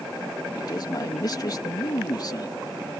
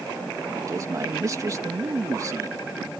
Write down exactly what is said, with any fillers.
Does my mistress know you, sir?